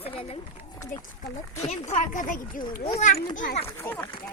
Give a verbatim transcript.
Gösterelim. Buradaki balık. Benim parka da gidiyoruz. Ünlü parka.